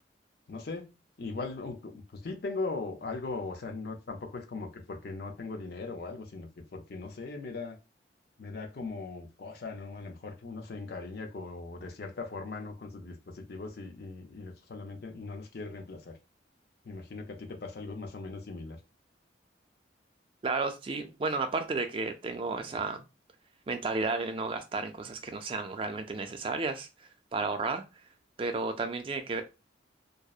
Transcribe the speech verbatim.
No sé, igual, u- pues sí tengo algo, o sea, no, tampoco es como que porque no tengo dinero o algo, sino que porque, no sé, me da, me da como cosa, ¿no? A lo mejor uno se encariña co- de cierta forma, ¿no? Con sus dispositivos y, y, y solamente y no los quiere reemplazar. Me imagino que a ti te pasa algo más o menos similar. Claro, sí. Bueno, aparte de que tengo esa mentalidad de no gastar en cosas que no sean realmente necesarias para ahorrar, pero también tiene que